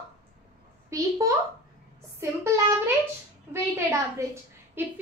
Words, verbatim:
P for simple average, weighted average. If